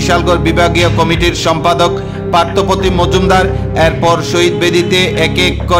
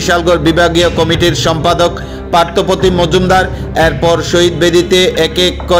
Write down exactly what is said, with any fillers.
বিশালগড় বিভাগীয় কমিটির সম্পাদক পার্থপ্রতিম মজুমদার। এরপর শহীদ বেদিতে এক এক করে